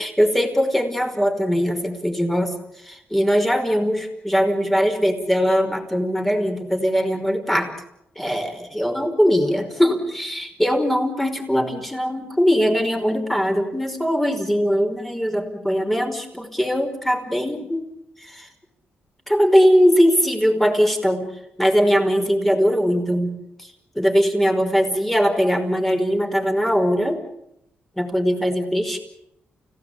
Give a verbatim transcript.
Eu sei porque a minha avó também, ela sempre foi de roça, e nós já vimos, já vimos várias vezes ela matando uma galinha para fazer galinha molho pardo. É, eu não comia. Eu não, particularmente, não comia galinha molho pardo. Eu comia só o arrozinho, né, e os acompanhamentos, porque eu ficava bem, ficava bem sensível com a questão. Mas a minha mãe sempre adorou, então toda vez que minha avó fazia, ela pegava uma galinha e matava na hora, para poder fazer fresquinho.